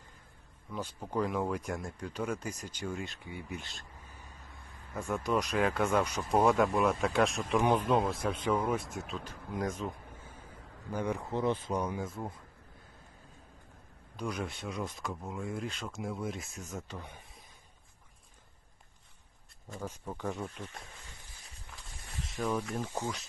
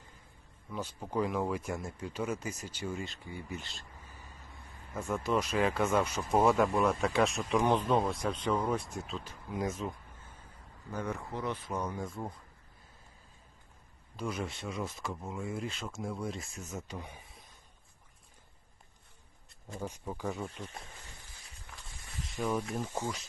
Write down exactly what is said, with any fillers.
воно спокійно витягне півтори тисячі орішків і більше. А за те, що я казав, що погода була така, що тормознулося все в рості тут внизу. Наверху росло, а внизу дуже все жорстко було. І орішок не виріс із-за того. Зараз покажу тут ще один кущ.